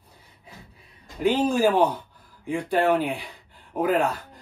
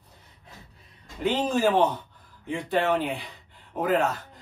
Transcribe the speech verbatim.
リングでも言ったように、俺ら